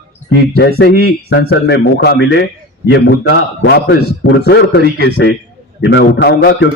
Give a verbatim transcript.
कि जैसे ही संसद में मौका मिले ये मुद्दा वापस पुरजोर तरीके से ये मैं उठाऊंगा, क्योंकि